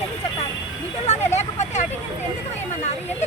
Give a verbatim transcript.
చెప్పారు. నిధుల్లోనే లేకపోతే అటెండెన్స్ ఎందుకు వేయమన్నారు? ఎందుకు